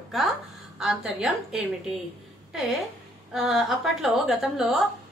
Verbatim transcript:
యొక్క ఆంతర్యం ఏమిటి అంటే అప్పట్లో గతంలో